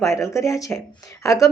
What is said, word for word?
Viral કર્યા છે. આ